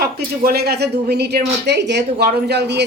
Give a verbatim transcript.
সব কিছু গলে গেছে দু মিনিটের মধ্যেই, যেহেতু গরম জল দিয়ে